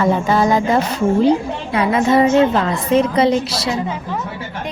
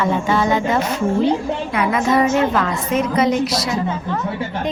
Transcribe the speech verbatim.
আলাদা আলাদা ফুল, নানা ধরনের ভাসের কালেকশন।